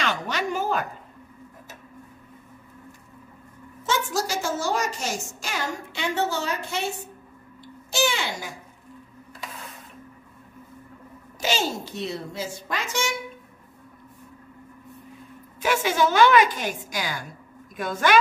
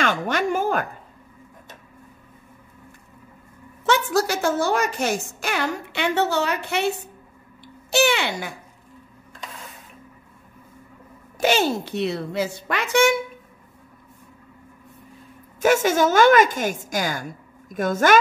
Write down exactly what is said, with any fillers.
One more. Let's look at the lowercase m and the lowercase n. Thank you, Miss Breton. This is a lowercase m. It goes up.